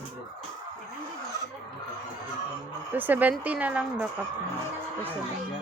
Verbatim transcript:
two seventy na lang daw, kap. two seventy.